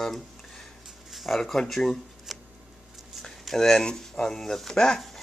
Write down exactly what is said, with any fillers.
um, out of country. And then on the back